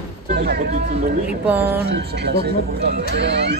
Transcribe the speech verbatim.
Λοιπόν,